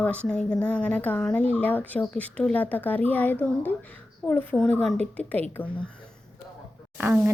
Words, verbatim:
ഭക്ഷണം കഴിക്കുന്നത്. അങ്ങനെ കാണലില്ല. പക്ഷെ അവൾക്ക് ഇഷ്ടമില്ലാത്ത കറി ആയതുകൊണ്ട് അവൾ ഫോൺ കണ്ടിട്ട് കഴിക്കുന്നു. അങ്ങനെ